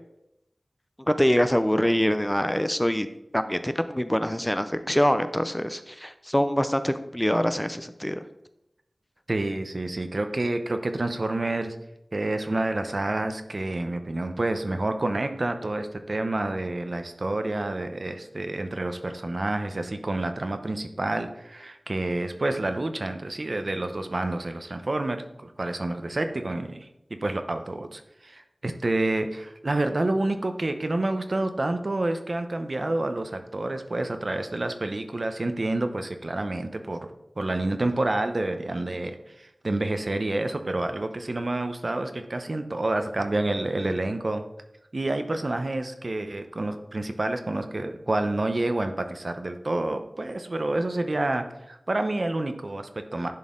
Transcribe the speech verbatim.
Nunca te llegas a aburrir ni nada de eso y también tiene muy buenas escenas de acción, entonces son bastante cumplidoras en ese sentido. Sí, sí, sí, creo que, creo que Transformers es una de las sagas que, en mi opinión, pues mejor conecta todo este tema de la historia de, este, entre los personajes y así con la trama principal, que es pues la lucha entre sí de, de los dos bandos de los Transformers, cuáles son los Decepticons y, y pues los Autobots. Este, la verdad, lo único que, que no me ha gustado tanto es que han cambiado a los actores, pues, a través de las películas. Sí entiendo, pues, que claramente por, por la línea temporal deberían de, de envejecer y eso, pero algo que sí no me ha gustado es que casi en todas cambian el, el elenco. Y hay personajes que, con los principales con los que, cual no llego a empatizar del todo, pues, pero eso sería para mí el único aspecto más.